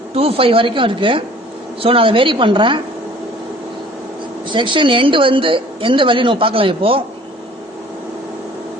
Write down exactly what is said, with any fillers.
Two five வரைக்கும் இருக்குது. So நான் அதை வெரி பண்ணுறேன். செக்ஷன் எண்டு வந்து எந்த வேல்யூ நம்ம பார்க்கலாம். இப்போது